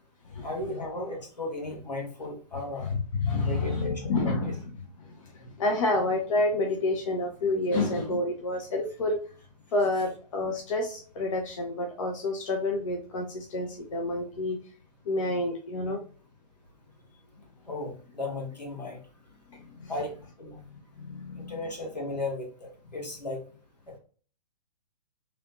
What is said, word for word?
Have you ever explored any mindful uh, meditation practice? I have. I tried meditation a few years ago. It was helpful for uh, stress reduction, but also struggled with consistency. The monkey mind, you know. Oh, the monkey mind. I am internationally familiar with that. It's like